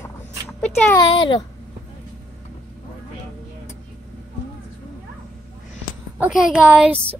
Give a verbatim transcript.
Potato. Okay, guys.